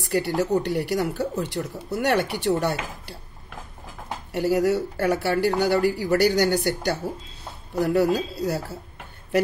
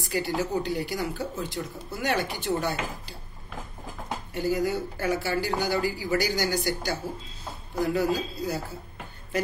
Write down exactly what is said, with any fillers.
ബിസ്ക്കറ്റിന്റെ കൂട്ടിലേക്ക് നമുക്ക് ഒഴിച്ചു കൊടുക്കാം. ഒന്ന് ഇളക്കി ചൂടാക്കി പറ്റാം, അല്ലെങ്കിൽ അത് ഇളക്കാണ്ടിരുന്നത് അവിടെ ഇവിടെ ഇരുന്ന് തന്നെ സെറ്റാകും. അതുകൊണ്ട് ഒന്ന് ഇതാക്കാം.